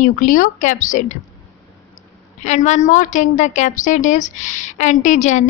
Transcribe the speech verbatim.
nucleocapsid. And one more thing, the capsid is antigenic